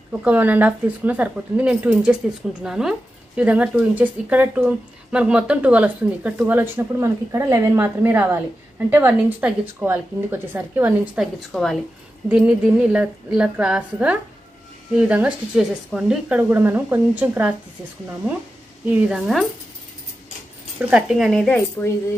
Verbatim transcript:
ఒక one and half తీసుకున్నా సరిపోతుంది. నేను టూ ఇంచెస్ తీసుకుంటున్నాను. ఈ విధంగా టూ ఇంచెస్ ఇక్కడ టూ మనకు మొత్తం ట్వెల్వ్ వస్తుంది. ఇక్కడ ట్వెల్వ్ వచ్చినప్పుడు మనకి ఇక్కడ లెవెన్ మాత్రమే రావాలి. అంటే వన్ ఇంచ్ తగ్గించుకోవాలి. కిందికి వచ్చేసరికి వన్ ఇంచ్ తగ్గించుకోవాలి. దీన్ని దీన్ని ఇలా ఇలా క్రాస్గా ఈ విధంగా స్టిచ్ చేసేసుకోండి. ఇక్కడ కూడా మనం కొంచెం క్రాస్ తీసేసుకున్నాము. ఈ విధంగా ఇప్పుడు కటింగ్ అనేది అయిపోయింది.